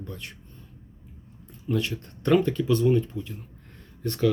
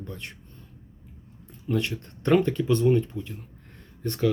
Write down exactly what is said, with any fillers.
бачу. Значить, Трамп таки позвонить Путіну і скаже: